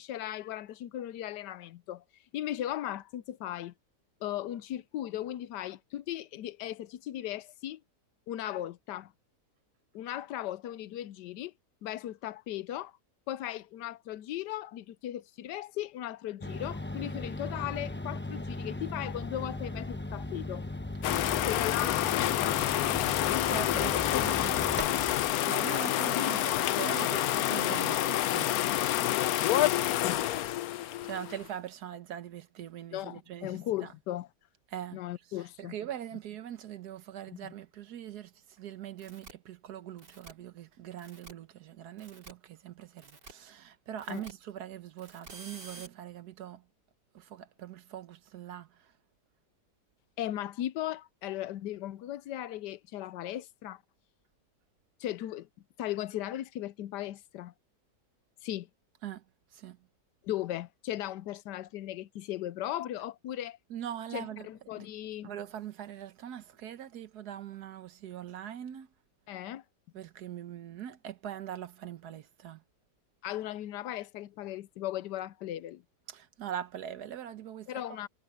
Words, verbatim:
ai quarantacinque minuti di allenamento. Invece con Martins fai uh, un circuito, quindi fai tutti di esercizi diversi una volta, un'altra volta, quindi due giri, vai sul tappeto, poi fai un altro giro di tutti gli esercizi diversi, un altro giro, quindi sono in totale quattro giri che ti fai con due volte che vai sul tappeto. Cioè non te li fai personalizzati per te, quindi no, è un corso. Eh. No, è un corso. Perché io per esempio io penso che devo focalizzarmi più sugli esercizi del medio e piccolo gluteo, capito? Che grande gluteo, cioè grande gluteo ok, sempre serve. Però a me è super che è svuotato, quindi vorrei fare, capito, proprio il focus là. Eh, ma tipo, allora, devi comunque considerare che c'è la palestra. Cioè, tu stavi considerando di iscriverti in palestra? Sì. Eh, sì. Dove? C'è da un personal trainer che ti segue proprio? Oppure no, allora volevo, un po' di... volevo farmi fare in realtà una scheda tipo da una così online. Eh? Perché mi... e poi andarla a fare in palestra. Ad una, in una palestra che pagheresti poco, tipo l'up level? No, l'up level, però tipo questa... Però una...